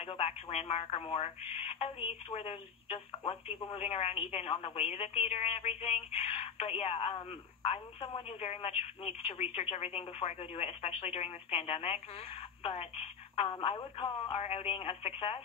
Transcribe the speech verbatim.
I go back to Landmark or more out east where there's just less people moving around even on the way to the theater and everything. But yeah, um, I'm someone who very much needs to research everything before I go do it, especially during this pandemic. Mm-hmm. But um, I would call our outing a success.